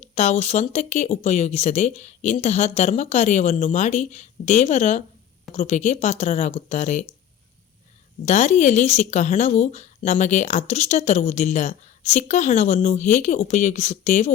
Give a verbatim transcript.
ತಾವು ಸ್ವಂತಕ್ಕೆ ಉಪಯೋಗಿಸದೆ ಇಂತಹ ಧರ್ಮ ಕಾರ್ಯವನ್ನು ಮಾಡಿ ದೇವರ ಕೃಪೆಗೆ ಪಾತ್ರರಾಗುತ್ತಾರೆ. ದಾರಿಯಲ್ಲಿ ಸಿಕ್ಕ ಹಣವು ನಮಗೆ ಅದೃಷ್ಟ ತರುವುದಿಲ್ಲ. ಸಿಕ್ಕ ಹಣವನ್ನು ಹೇಗೆ ಉಪಯೋಗಿಸುತ್ತೇವೋ